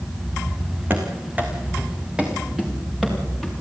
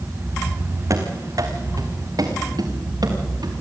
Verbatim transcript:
(no speech)